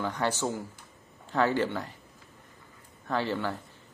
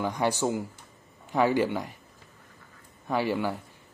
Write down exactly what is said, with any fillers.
là hai xung hai cái điểm này, hai điểm này